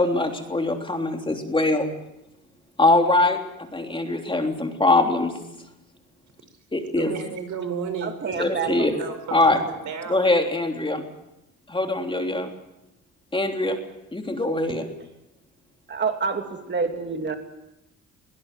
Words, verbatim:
so much for your comments as well. All right, I think Andrea's having some problems. It is. Good morning. Okay, all right, go ahead, Andrea. Hold on, Yo-Yo. Andrea, you can go ahead. I, I was just letting you know.